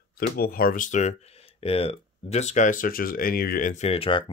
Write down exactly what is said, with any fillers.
Flipable harvester. Uh, this guy searches any of your Infinity Track